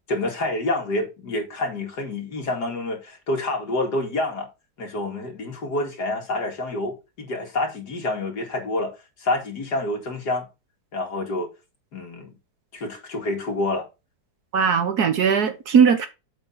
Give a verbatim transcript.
整个菜的样子也也看你和你印象当中的都差不多了，都一样了。那时候我们临出锅之前啊，撒点香油，一点撒几滴香油，别太多了，撒几滴香油增香，然后就嗯就就可以出锅了。哇，我感觉听着太